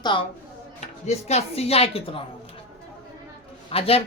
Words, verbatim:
बताओ जिसका सी आई कितना होगा। और जब